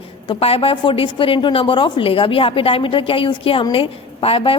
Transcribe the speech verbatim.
तो pi by four D square into number of leg. अब यहाँ पे डायमीटर क्या यूज़ किया हमने, पाई बाय